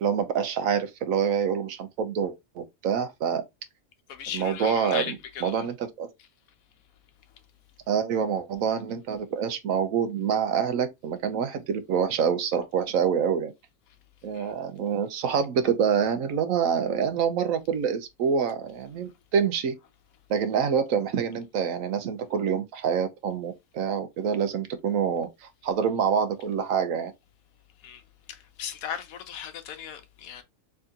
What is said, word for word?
لو ما بقاش عارف اللي هو يقولوا مش هنفضه وبتاع. فبيشيلوا الهم من فالموضوع عليك بكده. موضوع ان انت تبقى ايوه موضوع ان انت ما تبقاش موجود مع اهلك في مكان واحد، دي اللي بتبقى وحشه قوي الصراحه، وحشه قوي قوي يعني. يعني الصحاب بتبقى يعني اللي هو يعني لو مرة كل أسبوع يعني بتمشي، لكن الأهل بقى بتبقى محتاج إن أنت يعني ناس أنت كل يوم في حياتهم وبتاع وكده، لازم تكونوا حاضرين مع بعض كل حاجة يعني. مم. بس انت عارف برضو حاجة تانية يعني،